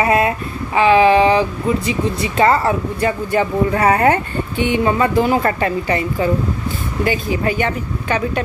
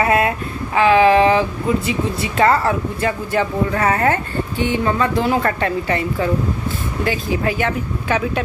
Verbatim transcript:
है गुज्जी गुज्जी का और गुज्जा गुज्जा बोल रहा है कि मम्मा दोनों का टाइम टाइम करो। देखिए भैया भी का भी